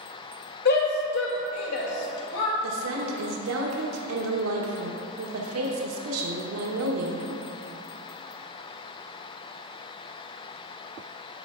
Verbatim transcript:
The scent is delicate and delightful, with a faint suspicion of magnolia.